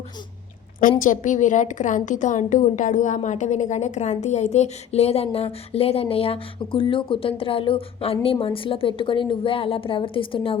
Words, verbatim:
అని చెప్పి విరాట్ క్రాంతితో అంటూ ఉంటాడు. ఆ మాట వినగానే క్రాంతి అయితే లేదన్నా లేదన్నయ్య, కుళ్ళు కుతంత్రాలు అన్నీ మనసులో పెట్టుకొని నువ్వే అలా ప్రవర్తిస్తున్నావు.